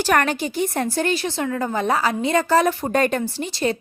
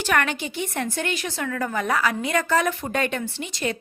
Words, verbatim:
చాణక్యకి sensory issues ఉండడం వల్ల అన్ని రకాల ఫుడ్ ఐటమ్స్ని చేతి